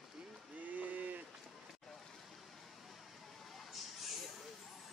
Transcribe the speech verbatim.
Di